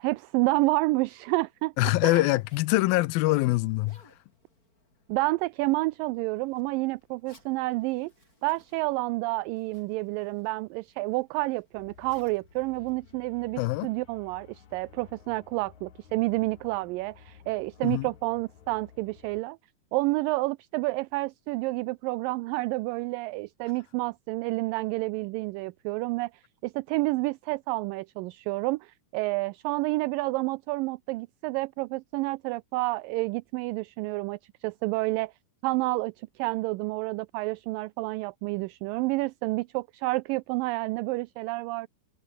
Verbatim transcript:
Hepsinden varmış. Evet ya, gitarın her türü var en azından. Ben de keman çalıyorum ama yine profesyonel değil. Ben şey alanda iyiyim diyebilirim. Ben e, şey vokal yapıyorum, cover yapıyorum ve bunun için evimde bir Aha. stüdyom var. İşte profesyonel kulaklık, işte midi mini klavye, e, işte Hı hı. mikrofon, stand gibi şeyler. Onları alıp işte böyle F L Studio gibi programlarda böyle işte mix master'ın elimden gelebildiğince yapıyorum ve işte temiz bir ses almaya çalışıyorum. E, şu anda yine biraz amatör modda gitse de profesyonel tarafa e, gitmeyi düşünüyorum açıkçası. Böyle kanal açıp kendi adıma orada paylaşımlar falan yapmayı düşünüyorum. Bilirsin birçok şarkı yapan hayalinde böyle şeyler var.